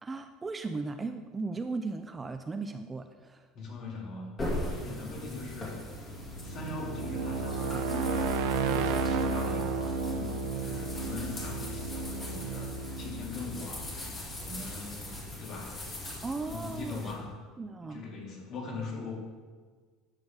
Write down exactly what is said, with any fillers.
啊，为什么呢？哎，你这个问题很好哎，从来没想过哎。你从来没想过吗？你的问题就是三幺五就是大家所大我们提前跟我，我们对吧？哦，你懂吗？就这个意思。我可能输入